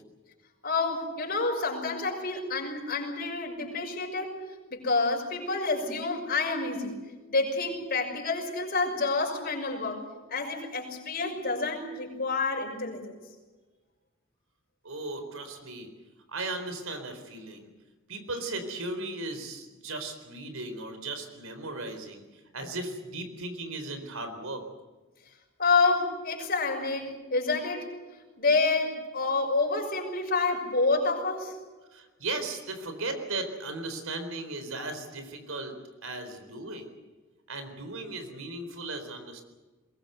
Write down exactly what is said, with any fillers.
Oh, you know, sometimes I feel un- underdepreciated because people assume I am easy. They think practical skills are just manual work, as if experience doesn't require intelligence. Oh, trust me, I understand that feeling. People say theory is just reading or just memorizing, as if deep thinking isn't hard work. Oh, it's ironic, isn't it? They uh, oversimplify both of us. Yes, they forget that understanding is as difficult as doing, and doing is meaningful as understanding.